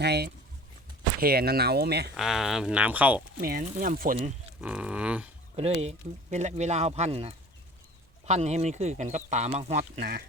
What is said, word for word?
ให้แผ่หนาวไหมอ่าน้ำเข้าแม่นย่ำฝนอืมก็เลยเวลาเวลาเขาพันนะพันให้มันคือกันกับป่ามังฮอดนะ